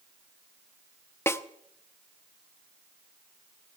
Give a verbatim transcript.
(no speech)